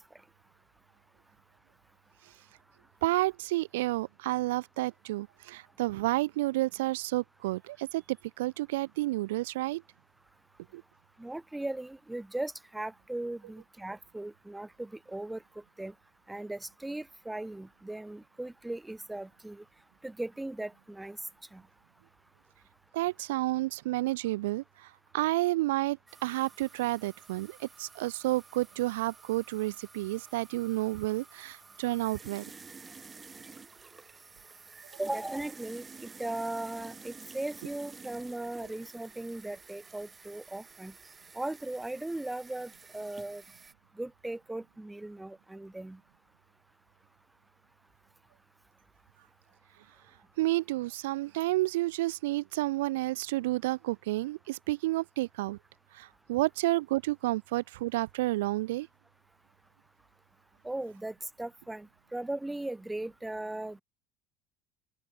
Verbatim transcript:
Patsy Ew, I love that too. The white noodles are so good. Is it difficult to get the noodles right? Not really, you just have to be careful not to be overcook them and stir frying them quickly is the key to getting that nice char. That sounds manageable. I might have to try that one. It's uh, so good to have go to recipes that you know will turn out well. Definitely, it uh, it saves you from uh, resorting the takeout too often. Although I do love a, a good takeout meal now and then. Me too. Sometimes you just need someone else to do the cooking. Speaking of takeout, what's your go to comfort food after a long day? Oh, that's tough one. Probably a great uh,